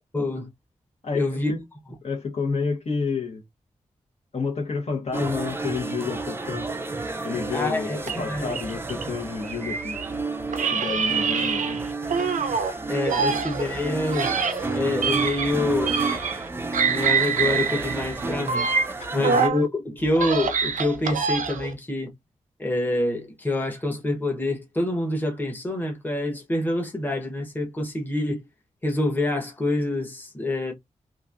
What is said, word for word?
Pô, Aí eu vi. ficou, é, ficou meio que. É um motoqueiro fantasma, né? Que ele julga as pessoas. Ele vê Ah, o, o passado das pessoas e julga assim. E daí ele vem. é, essa ideia é, é meio, meio alegórica demais pra mim. Mas o, o que eu, o que eu pensei também que, é, que eu acho que é um superpoder que todo mundo já pensou, né? Porque é de super velocidade, né? Você conseguir resolver as coisas